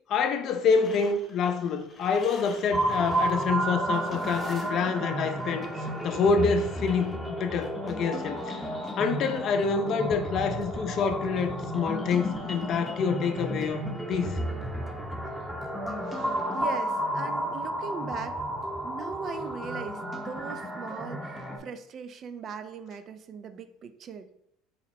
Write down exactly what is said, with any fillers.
I did the same thing last month. I was upset uh, at a friend for, some- for canceling plans and I spent the whole day feeling bitter against him. Until I remembered that life is too short to let small things impact you or take away your peace. Yes, and looking back, now I realize those small frustration barely matters in the big picture.